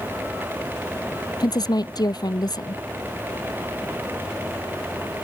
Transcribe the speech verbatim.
Princess, my dear friend, listen.